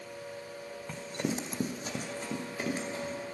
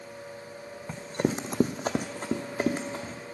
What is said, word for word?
(no speech)